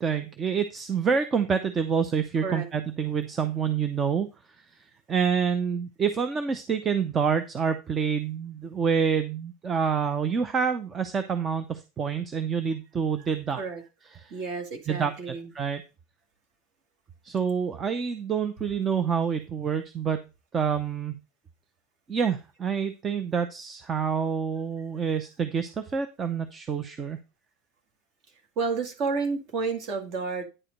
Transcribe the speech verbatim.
Like i- it's very competitive also if you're Correct. competing with someone you know. And if I'm not mistaken, darts are played with uh you have a set amount of points and you need to deduct Correct. Yes, deduct it, exactly. right? So I don't really know how it works, but um yeah, I think that's how is the gist of it. I'm not so sure. Well, the scoring points of dart